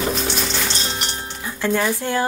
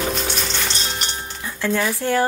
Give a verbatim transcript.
안녕하세요.